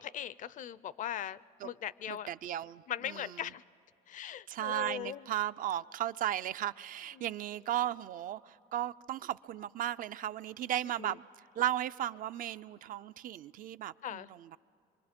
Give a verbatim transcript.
พระเอกก็คือแบบว่าหมึกแดดเดีหมึกยวอแดะ ดเดียว อมันไม่ืม เหมือนกัน ใชเออ ่ นึกภาพออก เข้าใจเลยค่ะ อืม อย่างงี้ก็ โอ้โฮ ก็ต้องขอบคุณมาก ๆ เลยนะคะ วันนี้ที่ได้มาแบบอือฮึ เล่าให้ฟังว่า เมนูท้องถิ่นที่แบบคคุ่ณะ โด่งดัง